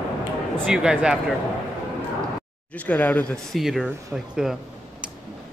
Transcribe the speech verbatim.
We'll see you guys after. Just got out of the theater, like the